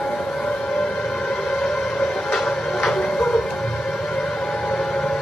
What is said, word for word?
(no speech)